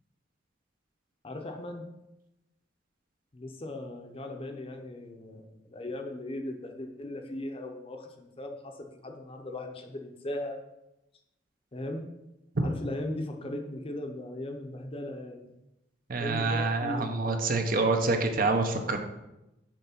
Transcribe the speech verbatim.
عارف يا احمد، لسه جه على بالي يعني الايام اللي ايه اللي اتبهدلنا فيها والمواقف اللي فاهم حصلت لحد النهارده الواحد مش قادر ينساها. فاهم؟ عارف الايام دي فكرتني كده بايام البهدله يعني. دايما الواحد آه، ايه. اقعد ساكت اقعد ساكت يا عم تفكر.